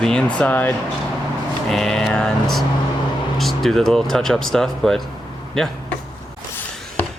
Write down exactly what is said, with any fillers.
the inside and just do the little touch-up stuff, but yeah.